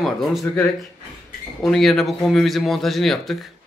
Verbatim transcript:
vardı, onu sökerek onun yerine bu kombimizin montajını yaptık.